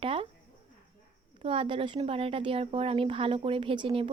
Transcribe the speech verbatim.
বাটা। তো আদা রসুন বাটাটা দেওয়ার পর আমি ভালো করে ভেজে নেব।